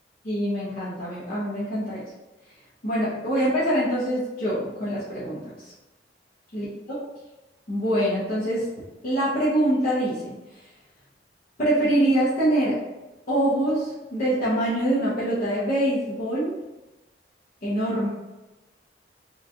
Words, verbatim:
Sí, me encanta, a mí, a mí me encanta eso. Bueno, voy a empezar entonces yo con las preguntas. ¿Listo? Bueno, entonces la pregunta dice, ¿preferirías tener ojos del tamaño de una pelota de béisbol enorme